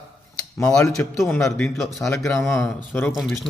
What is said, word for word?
మా వాళ్ళు చెప్తూ ఉన్నారు దీంట్లో సాలగ్రామ స్వరూపం విష్ణు